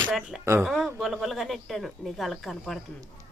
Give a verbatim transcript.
అట్లా గొలగొలగా నెట్టాను నీకు అలా కనపడుతుంది.